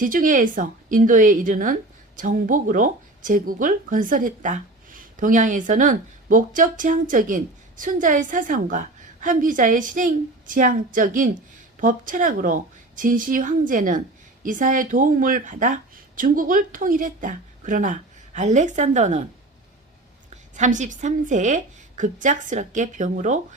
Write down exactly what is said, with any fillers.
지중해에서 인도에 이르는 정복으로 제국을 건설했다. 동양에서는 목적 지향적인 순자의 사상과 한비자의 실행 지향적인 법 철학으로 진시 황제는 이사의 도움을 받아 중국을 통일했다. 그러나 알렉산더는 삼십삼 세에 급작스럽게 병으로